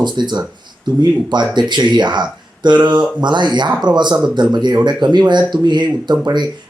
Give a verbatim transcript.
संस्थेचं तुम्ही उपाध्यक्षही आहात. तर मला या प्रवासाबद्दल म्हणजे एवढ्या कमी वयात तुम्ही हे उत्तमपणे